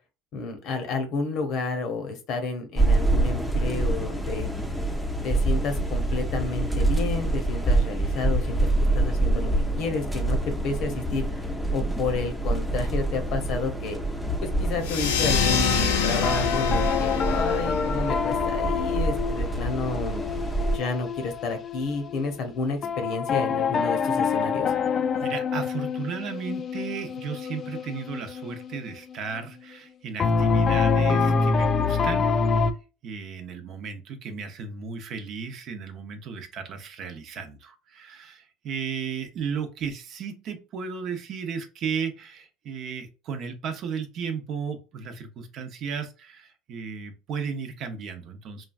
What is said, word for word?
Mm, al algún lugar o estar en en algún empleo donde te sientas completamente bien, te sientas realizado, sientas que estás haciendo lo que quieres, que no te pese asistir, o por el contrario, ¿te ha pasado que, pues, quizá tuviste algún trabajo en el que, ay, cómo me cuesta ir, este, de plano ya no quiero estar aquí? ¿Tienes alguna experiencia en alguno de estos escenarios? Mira, afortunadamente, yo siempre he tenido la suerte de estar en actividades que me gustan, eh, en el momento y que me hacen muy feliz en el momento de estarlas realizando. Eh, lo que sí te puedo decir es que, eh, con el paso del tiempo, pues, las circunstancias, eh, pueden ir cambiando. Entonces